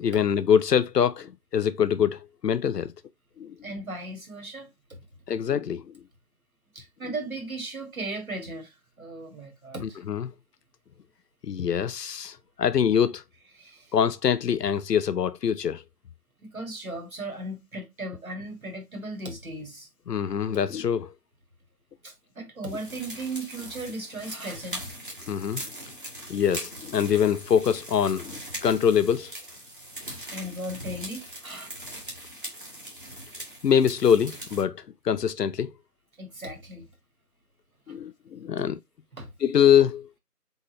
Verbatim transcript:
Even good self talk is equal to good mental health. and vice versa. Exactly. Another big issue, career pressure. Oh my god. Mhm. Yes, I think youth constantly anxious about future. Because jobs are unpredictable, unpredictable these days. Hmm, that's true. But overthinking future destroys present. Hmm. Yes, and even focus on controllables, And work daily. maybe slowly but consistently. Exactly. And people